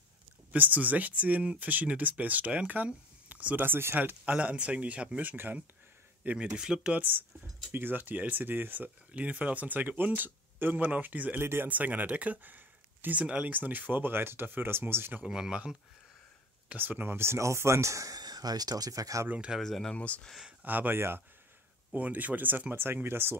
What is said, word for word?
bis zu sechzehn verschiedene Displays steuern kann, sodass ich halt alle Anzeigen, die ich habe, mischen kann. Eben hier die Flipdots, wie gesagt die L C D-Linienverlaufsanzeige und irgendwann auch diese L E D-Anzeigen an der Decke. Die sind allerdings noch nicht vorbereitet dafür, das muss ich noch irgendwann machen. Das wird nochmal ein bisschen Aufwand, weil ich da auch die Verkabelung teilweise ändern muss. Aber ja, und ich wollte jetzt einfach mal zeigen, wie das so